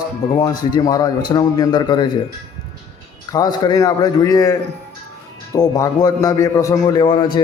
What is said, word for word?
ભગવાન શ્રીજી મહારાજ વચનામૃતની અંદર કરે છે। ખાસ કરીને આપણે જોઈએ તો ભાગવતના બે પ્રસંગો લેવાના છે।